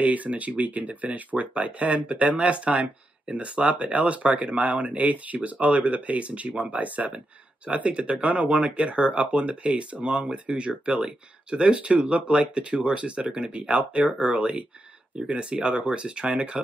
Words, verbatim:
pace, and then she weakened and finished fourth by ten. But then last time in the slop at Ellis Park at a mile and an eighth, she was all over the pace and she won by seven. So I think that they're going to want to get her up on the pace along with Hoosier Philly. So those two look like the two horses that are going to be out there early. You're going to see other horses trying to